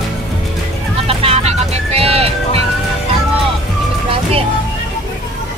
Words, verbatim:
Ngeterna K T P, anu imigrasi.